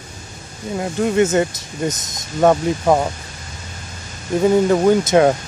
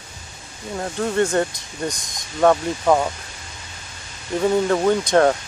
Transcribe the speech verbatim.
You know, do visit this lovely park. Even in the winter,